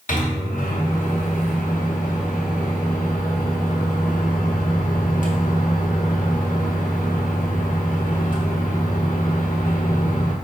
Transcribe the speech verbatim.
(no speech)